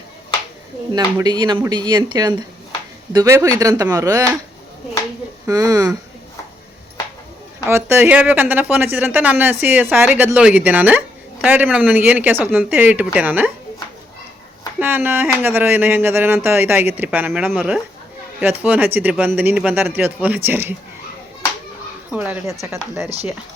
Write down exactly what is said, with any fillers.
ನಮ್ಮ ಹುಡುಗಿ ನಮ್ಮ ಹುಡುಗಿ ಅಂತೇಳಿ ಅಂದ ದುಬೈಗೆ ಹೋಗಿದ್ರಂತಮ್ಮ ಅವರು. ಹ್ಞೂ ಅವತ್ತು ಹೇಳ್ಬೇಕಂತ ನಾ ಫೋನ್ ಹಚ್ಚಿದ್ರಂತ ನಾನು ಸಿ ಸಾರಿ ಗದ್ದಲೊಳಗಿದ್ದೆ ನಾನು. ತಡ್ರಿ ಮೇಡಮ್ ನನಗೇನು ಕೇಸ್ ಅಂತ ಹೇಳಿ ಇಟ್ಬಿಟ್ಟೆ ನಾನು. ನಾನು ಹೆಂಗದಾರ ಏನೋ ಹೆಂಗದಾರ ಏನಂತ ಇದಾಗಿತ್ರಿಪ್ಪ ನಮ್ಮ ಮೇಡಮ್ ಅವರು. ಇವತ್ತು ಫೋನ್ ಹಚ್ಚಿದ್ರಿ ಬಂದು ನಿನ್ನೆ ಬಂದಾರಂತ್ರಿ ಇವತ್ತು ಫೋನ್ ಹಚ್ಚಾರಿ. ಉಳ್ಳಾಗಡ್ಡಿ ಹಚ್ಚಕತ್ತಿಲ್ಲ ಅರಿಶಿಯ